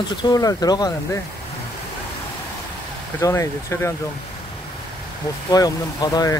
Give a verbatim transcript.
이번 주 토요일날 들어가는데 그 전에 이제 최대한 좀 뭐 습과에 없는 바다에